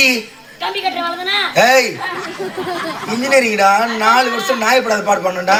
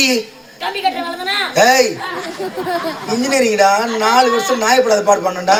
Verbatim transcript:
இன்ஜினியரிங்டா நாலு வருஷம் நாயப்படாத பாடு பண்ணா